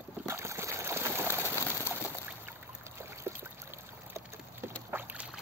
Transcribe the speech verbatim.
(no speech)